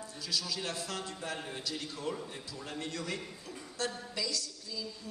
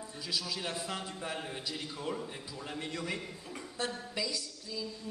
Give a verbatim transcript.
J'ai changé la fin du bal Jellicle pour l'améliorer. But basically